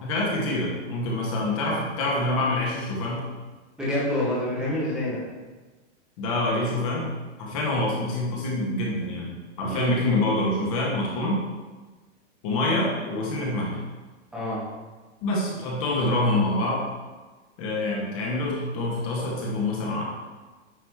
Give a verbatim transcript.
أكلات كتير، ممكن مثلًا تعرف تعرف إن أنا باعمل عيش الشوفان؟ بجد والله! ده بيتعمل إزاي ده؟ ده باجيب شوفان، حرفيًا هو بس بسيط بسيط جدًا يعني، حرفيًا baking powder وشوفان مطحون ومَيّة وسِنّة ملح. آه. بس تحطهم تضربهم مع بعض، آآ يعني بتعمله تحطهم في طاسة تسيبهم مثلًا ع